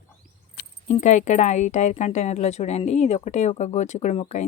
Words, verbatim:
ఇంకా ఇక్కడ ఈ టైర్ కంటైనర్లో చూడండి, ఇది ఒకటే ఒక గోచిక్కుడు మొక్క